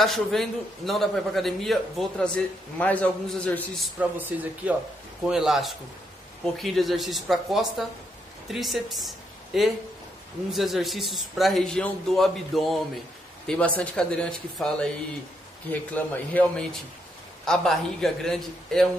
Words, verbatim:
Tá chovendo, não dá pra ir pra academia, vou trazer mais alguns exercícios pra vocês aqui, ó, com elástico. Um pouquinho de exercício pra costa, tríceps e uns exercícios pra região do abdômen. Tem bastante cadeirante que fala aí, que reclama, e realmente a barriga grande é um